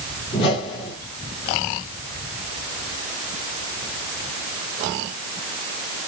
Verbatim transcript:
(no speech)